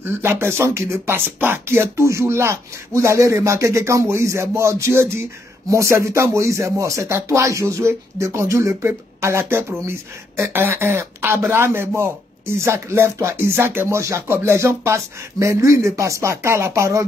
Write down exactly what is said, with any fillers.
la personne qui ne passe pas, qui est toujours là. Vous allez remarquer que quand Moïse est mort, Dieu dit, mon serviteur Moïse est mort. C'est à toi, Josué, de conduire le peuple à la terre promise. Et, et, et, Abraham est mort. Isaac, lève-toi. Isaac est mort. Jacob. Les gens passent, mais lui ne passe pas, car la parole